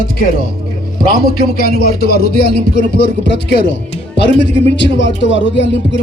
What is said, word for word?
బ్రతికారో, ప్రాముఖ్యం కాని వాటితో వారు హృదయాలు నింపుకున్నప్పటి వరకు బ్రతికారో, పరిమితికి మించిన వాటితో వారు హృదయాలు నింపుకుని